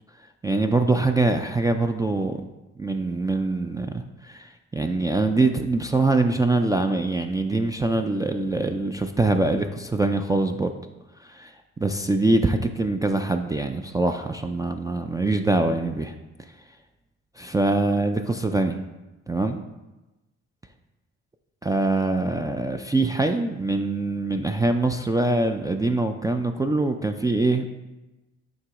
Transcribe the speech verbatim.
يعني برضو حاجة حاجة برضو من من يعني انا دي دي بصراحة، دي مش انا اللي عم يعني دي مش انا اللي, اللي شفتها بقى، دي قصة تانية خالص برضو. بس دي اتحكت لي من كذا حد يعني بصراحة، عشان ما ما ماليش دعوة يعني بيها. فدي قصة تانية. تمام. آه في حي من من أحياء مصر بقى القديمة والكلام ده كله، كان فيه إيه